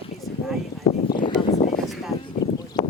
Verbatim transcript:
May sinayin, ano, yung mga sa estado ni po.